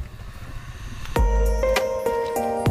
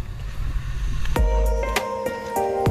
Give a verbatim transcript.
(no speech)